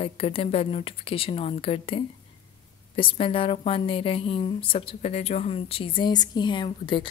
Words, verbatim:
Like कर दें, bell notification on कर दें। बिस्मिल्लाहिर्रहमानिर्रहीम। सबसे पहले जो हम चीज़ें इसकी हैं वो देख